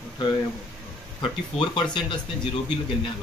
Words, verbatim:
thirty four percent असते zero bill गेल्ले हांगा